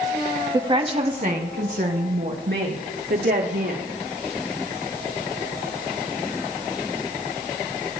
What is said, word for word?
The French have a saying concerning mort main, the dead man.